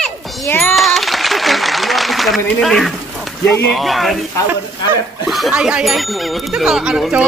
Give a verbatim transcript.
Ya. Kita main ini nih. Ya iya kan. Ayo ayo. Itu kalau anak cowok